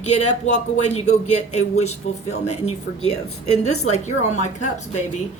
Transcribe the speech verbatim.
get up, walk away, and you go get a wish fulfillment and you forgive. And this, like, you're on my cups, baby.